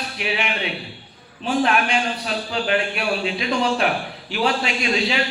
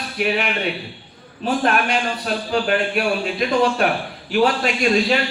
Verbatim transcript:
ಕೇಳ್ಯಾಳ್ರಿ ಮುಂದೆ ಆಮ್ಯಾಲ ಒಂದು ಸ್ವಲ್ಪ ಬೆಳಗ್ಗೆ ಒಂದಿಟ್ಟು ಓದ್ತಾಳ ಇವತ್ತಾಕಿ ರಿಸಲ್ಟ್